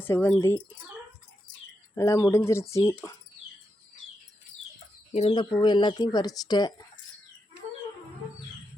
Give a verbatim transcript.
செவ்வந்தி எல்லாம் முடிஞ்சிருச்சு. இருந்த பூ எல்லாத்தையும் பறிச்சிட்டேன்.